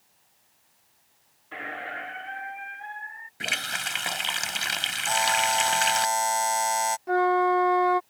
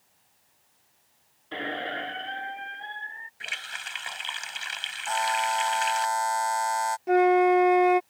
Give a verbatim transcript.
(no speech)